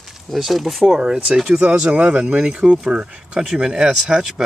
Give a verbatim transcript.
As I said before, it's a two thousand eleven Mini Cooper Countryman S hatchback.